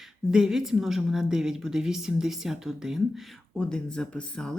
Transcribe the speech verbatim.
дев'ять множимо на дев'ять буде вісімдесят один. один записали.